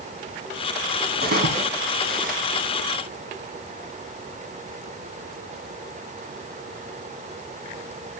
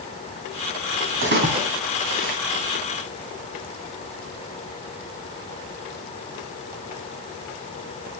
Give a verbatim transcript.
(no speech)